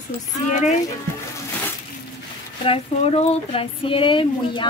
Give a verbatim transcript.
Su cierre, trae foro, trae cierre muy amplio.